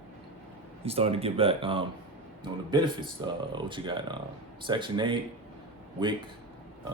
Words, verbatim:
he's starting to get back um, on the benefits. Uh, what you got? Uh, Section eight, W I C,